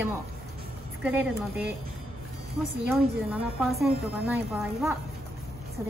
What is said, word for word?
でも作れるので、もし よんじゅうななパーセント がない場合はそれ